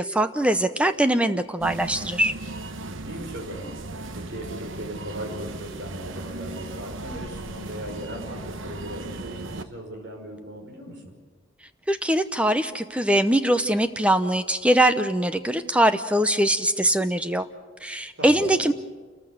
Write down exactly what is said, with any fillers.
Farklı lezzetler denemeni de kolaylaştırır. Türkiye'de tarif küpü ve Migros yemek planlayıcı yerel ürünlere göre tarif ve alışveriş listesi öneriyor. Elindeki